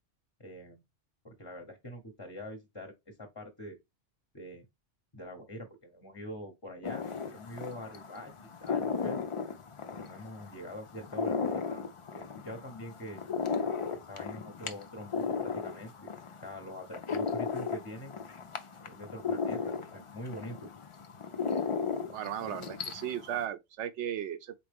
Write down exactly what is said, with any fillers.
eh, porque la verdad es que nos gustaría visitar esa parte de, de La Guajira, porque no hemos ido por allá, hemos ido a Riohacha y tal, pero, pero no hemos llegado a cierta hora. He escuchado también que estaba en otro, otro mundo prácticamente, o sea, los atractivos turísticos que tienen es de otro planeta, o sea, es muy bonito. Bueno, hermano, la verdad es que sí, o sea, sabes que ese